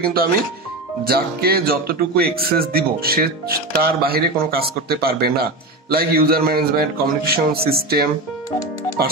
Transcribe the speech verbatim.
কিন্তু আমি যাকে যতটুকু অ্যাক্সেস দিব সে তার বাইরে কোনো কাজ করতে পারবে না, like user management, communication system,